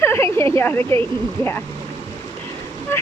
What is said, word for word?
Ano nangyayari kay Iya?